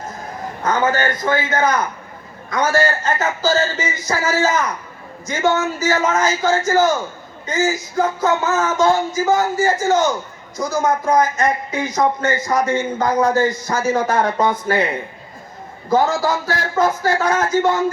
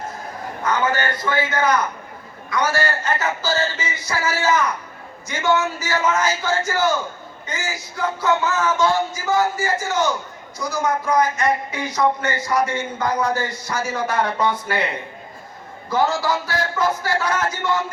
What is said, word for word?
আমাদের শহীদেরা, আমাদের একাত্তরের বীর সেনানীরা জীবন দিয়ে লড়াই করেছিল। তিরিশ লক্ষ মা বোন জীবন দিয়েছিল শুধুমাত্র একটি স্বপ্নে, স্বাধীন বাংলাদেশ, স্বাধীনতার প্রশ্নে, গণতন্ত্রের প্রশ্নে তারা জীবন